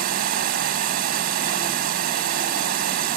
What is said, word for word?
(no speech)